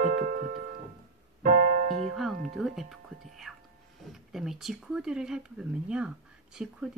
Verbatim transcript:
F 코드. 이 화음도 F 코드예요. 그 다음에 G 코드를 살펴보면요. G 코드